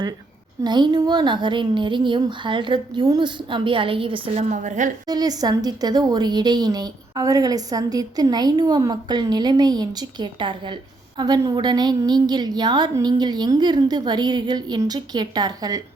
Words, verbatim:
நைனுவா நகரை நெருங்கியும் ஹல்ரத் யூனுஸ் நபி அலைஹி வஸல்லம் அவர்கள் முதலில் சந்தித்தது ஒரு இடையினை. அவர்களை சந்தித்து நைனுவா மக்கள் நிலைமை என்று கேட்டார்கள். அவன் உடனே, நீங்கள் யார், நீங்கள் எங்கிருந்து வருகிறீர்கள் என்று கேட்டார்கள்.